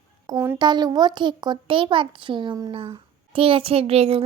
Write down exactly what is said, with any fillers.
কোনটা নেবো ঠিক করতেই পারছিলাম না। ঠিক আছে ড্রেসগুলো